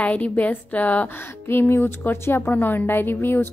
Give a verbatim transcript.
diary based cream use करछि, आपण non diary भी यूज